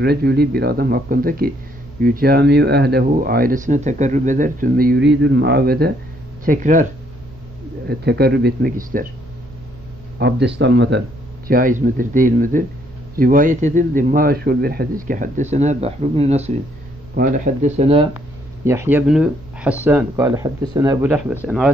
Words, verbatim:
Reculi bir adam hakkında ki yücamiu ehlehu ailesine tekarrub eder. Tümme yuridul muavvede tekrar e, tekarrub etmek ister. Abdest almadan caiz midir, değil midir? Rivayet edildi. Maşhur bir hadis ki haddesena Bahru ibn Nasrin kâle haddesena Yahya ibn Hassan kâle haddesena Ebu Lahbes